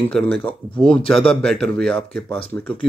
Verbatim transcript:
करने का, वो ज़्यादा बेटर वे आपके पास में, क्योंकि